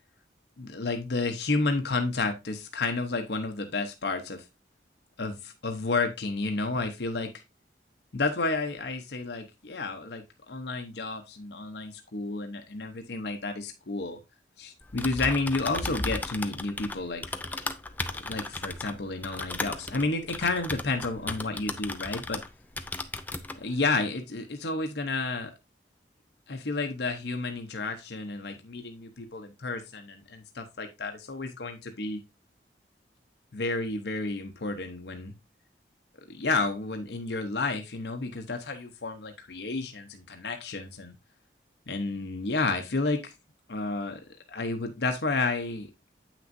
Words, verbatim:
Like the human contact is kind of like one of the best parts of of of working, you know. I feel like that's why I, I say like yeah, like online jobs and online school and, and everything like that is cool, because I mean you also get to meet new people, like like for example in online jobs. I mean it, it kind of depends on, on what you do, right? But yeah, it's it's always gonna, I feel like the human interaction and like meeting new people in person and, and stuff like that is always going to be very very important when, yeah, when in your life, you know, because that's how you form like creations and connections. and and yeah, I feel like uh I would, that's why I